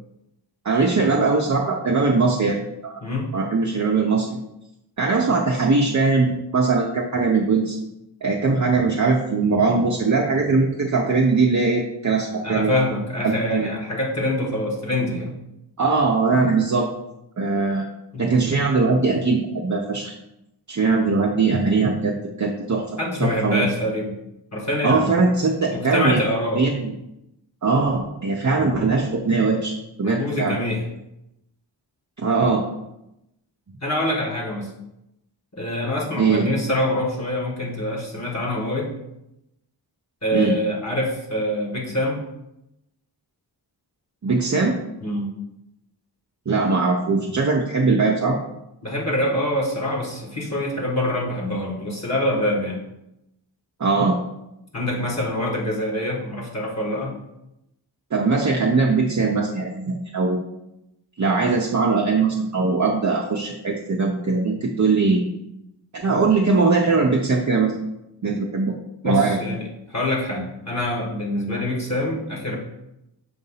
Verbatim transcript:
انا ماليش في الراب قوي الصراحه، الراب المصري يعني، ما مم. بحبش الراب المصري. يعني بسمع التحابيش فاهم، مثلا كام حاجه من ويجز، آه كام حاجه مش عارف من مروان موسى، لا الحاجات اللي ممكن تطلع ترند دي اللي هي ايه، كان اسمع انا كده. فاهمك، آخر يعني حاجات ترند وخلاص، ترند يعني. اه يعني بالظبط. آه لكن شيرين عبد الوهاب دي اكيد بحبها فشخ. شيرين عبد الوهاب دي اغانيها بجد بجد تحفه محدش ما تحفه و... بيحبهاش تقريبا، عارفين اه هي فعلا تصدق فعلا مجتمعة هي الآراء. هي اه هي فعلا ما عندهاش اغنيه وحشه بجد مقبولة فعلا. الجميع. اه اه. أنا أقول لك على حاجة مثلا، آه، أنا بسمع مغنيين ايه. الصراحة غراب شوية، ممكن تبقاش سمعت عنهم أوي. مم. آه، عارف آه، بيك سام؟ بيك سام. مم. لا ما اعرفوش، شكلك بتحب الراب صح؟ بحب الراب أه الصراحة، بس في شوية حاجات بره الراب بحبها برضه، بس الأغلب راب يعني. اه. عندك مثلا وردة الجزائرية، معرفش تعرفها ولا لأ. طب ماشي خلينا في بيك سام مثلا، يعني لو لو عايز اسمع له اغاني مثلا او ابدا اخش في حته الراب وكده، ممكن تقول لي، انا اقول لي كام اغنيه حلوه لبيك سام كده مثلا اللي انت بتحبه لو بص عارف يعني. يعني هقول لك حاجة، أنا بالنسبة لي بيك سام آخر